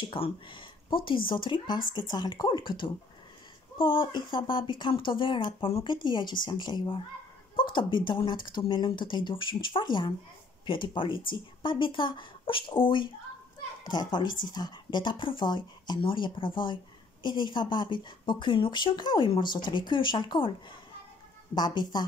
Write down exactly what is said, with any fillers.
shikon. Po ti zotri pas ke ca alkool këtu. Po i tha babi kam këto verat, po nuk e dija që s'janë lejuar. Po këto bidonat këtu me lëng të të i dukshëm, çfarë janë? Pyeti polici. Babi tha, është ujë. Dhe polici tha, le ta provoj, e mori e provoj. Edhe i tha babit, po ky nuk që ka ujë mor zotri, ky është alkool. Babi tha,